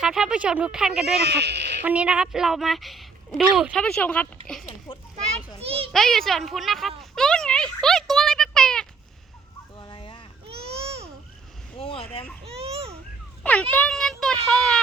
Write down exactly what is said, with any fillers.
ครับท่านผู้ชมทุกท่านกันด้วยนะครับวันนี้นะครับเรามาดูท่านผู้ชมครับเราอยู่สวนพุทธนะครับนู่นไงเฮ้ยตัวอะไรแปลกๆตัวอะไรอ่ะงูเหรอแต้มเหมือนตัวเงินตัวทอง